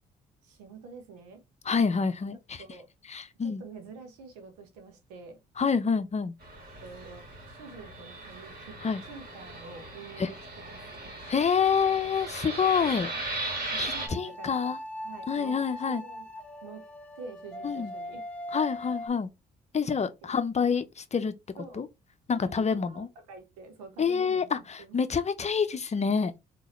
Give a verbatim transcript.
仕事ですね。はいはいはちょい。っと、うん。ちょっと珍しい仕事してまして、はいはいはい。えっと、主人と一緒にキッはい。チンカーを運営え、してます。えー、すごい。キッチンカー、だから、ンカー。はい、はいは乗、いはい。それに乗って、主人と一うん。緒に、はいはいはい。え、じゃあ、販売してるってこそう、と？なんか食べ物？パンとか言って、そう、食べえー、あ、物売ってます。めちゃめちゃいいですね。